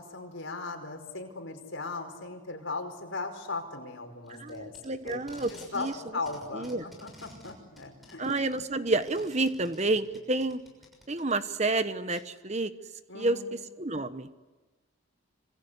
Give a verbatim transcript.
ação guiada, sem comercial, sem intervalo, você vai achar também algumas Ah, que dessas. legal, que Só isso, eu não salva. sabia. Ah, eu não sabia. Eu vi também que tem tem uma série no Netflix que eu Hum. esqueci o nome.